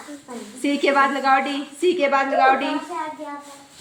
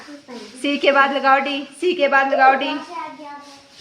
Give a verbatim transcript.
सी के बाद लगाओ डी, सी के बाद लगाओ डी।